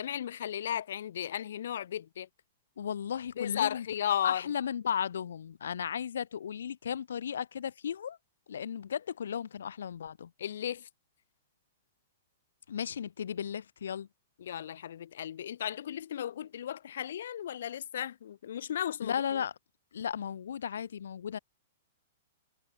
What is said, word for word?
جميع المخللات عندي، أنهي نوع بدك؟ والله جزر، كلهم خيار. احلى من بعضهم. انا عايزه تقولي لي كام طريقه كده فيهم، لان بجد كلهم كانوا احلى من بعضهم. اللفت. ماشي، نبتدي بالليفت يلا. يلا يا حبيبة قلبي، انتوا عندكم اللفت موجود دلوقتي حاليا ولا لسه مش موسمه لا لا بتقول؟ لا لا، موجوده عادي موجوده.